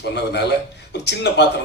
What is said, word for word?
சொன்னதுனால ஒரு சின்ன பாத்திரம்